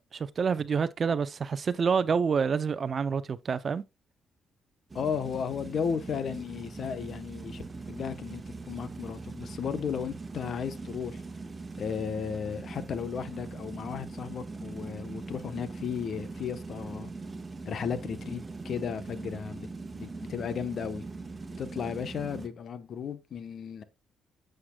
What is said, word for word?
شفت لها فيديوهات كده، بس حسيت اللي هو جو لازم يبقى معايا مراتي وبتاع، فاهم؟ اه، هو هو الجو فعلا يسا يعني يشجعك ان انت تكون معاك مراتك، بس برضو لو انت عايز تروح آه، حتى لو لوحدك او مع واحد صاحبك و- وتروحوا هناك في في يا اسطى رحلات ريتريت كده فجرة بت- بت- بتبقى جامدة أوي. تطلع يا باشا، بيبقى معاك جروب من